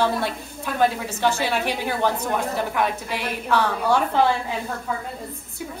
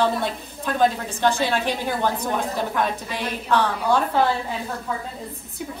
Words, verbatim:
Um, and like talk about different discussion. I came in here once to watch the Democratic debate. Um, a lot of fun, and her apartment is super cute.